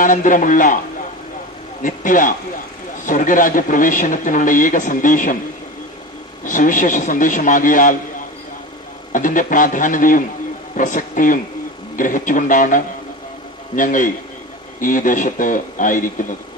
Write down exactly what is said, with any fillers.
അനന്തരമുള്ള നിത്യ സ്വർഗരാജ്യ പ്രവേശനത്തിനുള്ള ഏക സന്ദേശം സുവിശേഷ സന്ദേശമാകിയാൽ അതിന്റെ പ്രാധാന്യതയും പ്രസക്തിയും ഗ്രഹിച്ചുകൊണ്ടാണ് ഞങ്ങൾ ഈ ദേശത്ത് ആയിരിക്കുന്നത്.